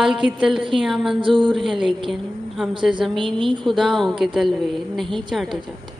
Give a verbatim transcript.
हाल की तलखियाँ मंजूर हैं लेकिन हमसे ज़मीनी खुदाओं के तलवे नहीं चाटे जाते।